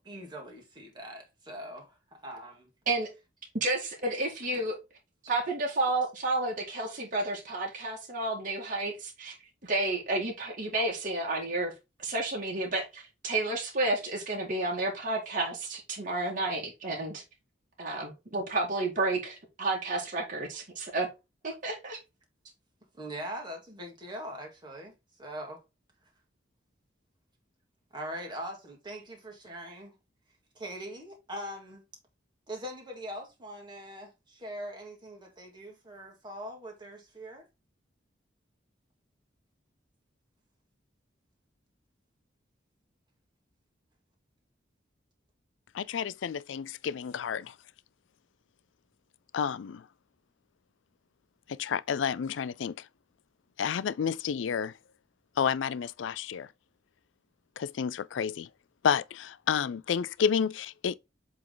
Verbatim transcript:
easily see that. So, um, and just if you happen to follow, follow the Kelsey Brothers podcast and all, New Heights, they uh, you you may have seen it on your social media, but Taylor Swift is going to be on their podcast tomorrow night, and um, will probably break podcast records. So yeah, that's a big deal, actually. So, all right, awesome. Thank you for sharing, Katie. Um, does anybody else want to share anything that they do for fall with their sphere? I try to send a Thanksgiving card. Um, I try. I'm trying to think. I haven't missed a year. Oh, I might have missed last year because things were crazy. But um, Thanksgiving, it